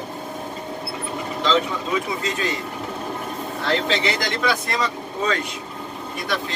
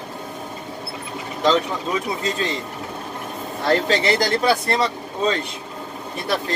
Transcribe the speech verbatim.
Da última, do último vídeo aí. Aí eu peguei dali pra cima hoje, quinta-feira.